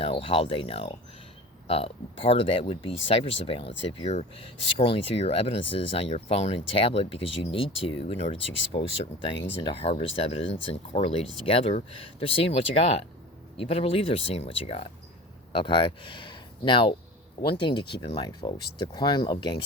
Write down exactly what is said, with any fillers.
know how they know. Uh, part of that would be cyber surveillance. If you're scrolling through your evidences on your phone and tablet because you need to in order to expose certain things and to harvest evidence and correlate it together, they're seeing what you got. You better believe they're seeing what you got. Okay? Now, one thing to keep in mind, folks, the crime of gangster